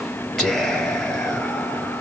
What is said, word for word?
down.